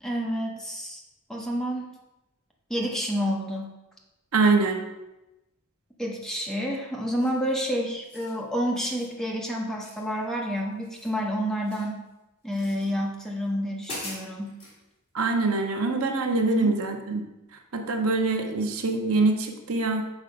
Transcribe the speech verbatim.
Evet. O zaman yedi kişi mi oldu? Aynen. Yedi kişi. O zaman böyle şey e, on kişilik diye geçen pastalar var ya. Büyük ihtimal onlardan e, yaptırırım diye düşünüyorum. Aynen aynen. Onu ben Hı hallederim hı. zaten. Hatta böyle şey yeni çıktı ya.